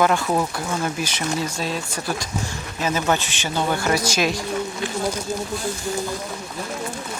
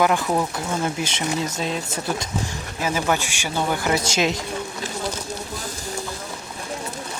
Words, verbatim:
Барахолки, воно більше, мені здається, тут я не бачу ще нових речей.